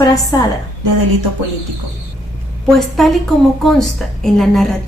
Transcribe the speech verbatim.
disfrazada de delito político, pues tal y como consta en la narrativa